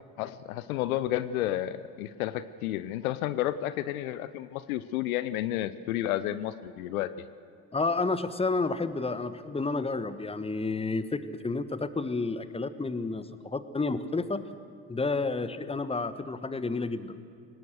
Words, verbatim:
حاسس حاسس الموضوع بجد ليه اختلافات كتير. انت مثلا جربت اكل تاني غير الاكل المصري والسوري؟ يعني بما ان السوري بقى زي المصري دلوقتي. اه انا شخصيا انا بحب ده، انا بحب ان انا اجرب يعني فكره ان انت تاكل اكلات من ثقافات تانية مختلفه. ده شيء انا بعتبره حاجه جميله جدا.